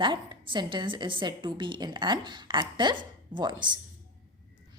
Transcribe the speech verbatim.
that sentence is said to be in an active voice.